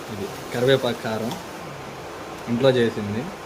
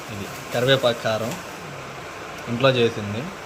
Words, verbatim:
ఇది కరివేపాకు కారం ఇంట్లో చేసింది.